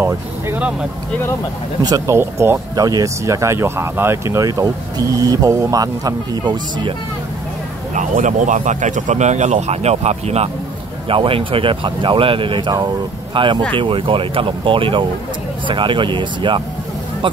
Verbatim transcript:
呢個都唔係，呢個都唔係排得。咁出到國有夜市啊，梗係要行啦！見到呢度 People Mountain People Sea 啊，嗱我就冇辦法繼續咁樣一路行一路拍片啦。有興趣嘅朋友咧，你哋就睇下有冇機會過嚟吉隆坡呢度食下呢個夜市啦。